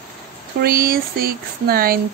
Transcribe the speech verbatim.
three six nine